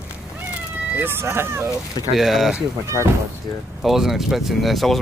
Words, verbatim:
It's sad though. Yeah. Let me see if my tripod's here. I wasn't expecting this. I wasn't